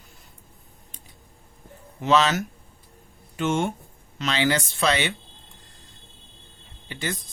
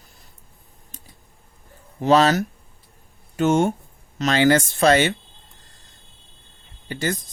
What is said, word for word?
one, two, minus five, it is